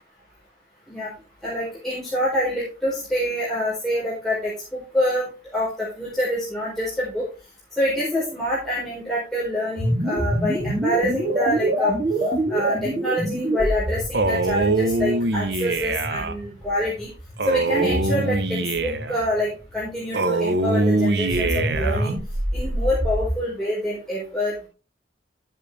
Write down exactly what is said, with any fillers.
Yeah, uh, like in short, I like to stay uh, say like a textbook uh, of the future is not just a book. So it is a smart and interactive learning uh, by embarrassing the like uh, uh, technology while addressing the challenges like Oh accesses yeah. and quality. So we can ensure Oh like textbook yeah. uh, like continue to empower the Oh generations of learning yeah. in more powerful way than ever